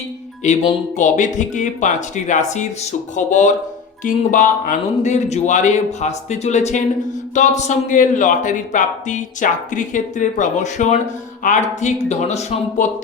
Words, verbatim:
এবং কবে থেকে পাঁচটি রাশির সুখবর কিংবা আনন্দের জোয়ারে ভাসতে চলেছেন, তৎসঙ্গে লটারির প্রাপ্তি, চাকরি ক্ষেত্রে প্রমোশন, আর্থিক ধনসম্পত্তি